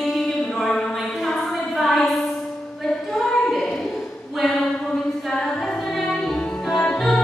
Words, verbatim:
Thinking of borrowing my cat some advice, but darling, when a woman's got a